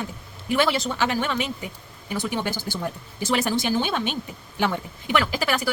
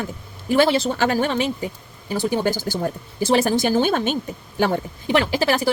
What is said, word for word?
Y luego Yoshua habla nuevamente en los últimos versos de su muerte. Yoshua les anuncia nuevamente la muerte. Y bueno, este pedacito